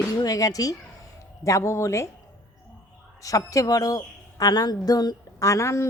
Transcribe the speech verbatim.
হয়ে গেছি যাব বলে। সবচেয়ে বড় আনন্দ আনন্দ